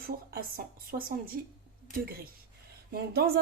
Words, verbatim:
four à cent soixante-dix degrés. Donc dans un